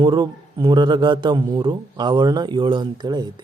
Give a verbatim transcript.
ಮೂರು ಮೂರರ ಘಾತ ಮೂರು ಆವರಣ ಏಳು ಅಂತೇಳಿ ಐತಿ.